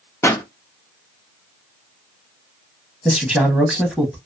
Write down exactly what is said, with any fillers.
Mister John Rokesmith will